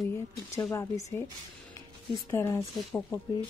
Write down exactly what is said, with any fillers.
फिर जब आप इसे इस तरह से कोकोपीट